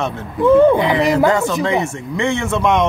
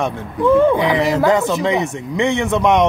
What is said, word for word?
And that's amazing. Millions of miles.